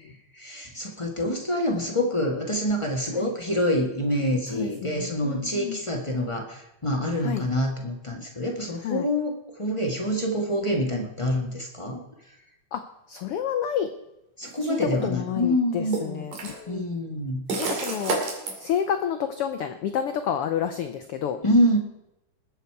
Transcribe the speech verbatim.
そっか。で、オーストラリアもすごく、私の中ですごく広いイメージで、その地域差っていうのが、まあ、あるのかなと思ったんですけど、やっぱその方、方言、標準語方言みたいなのってあるんですか？あ、それはない。そこまでではない。ないですね。うん。なんかその性格の特徴みたいな見た目とかはあるらしいんですけど、うん、